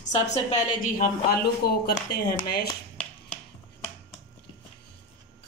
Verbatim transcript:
सबसे पहले जी हम आलू को करते हैं मैश।